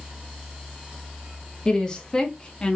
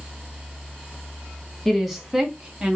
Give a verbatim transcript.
It is thick and